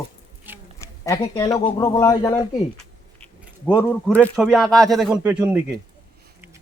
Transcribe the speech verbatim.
একে কেন গোখরো বলা হয় জানেন কি? গরুর খুরের ছবি আঁকা আছে দেখুন পেছন দিকে,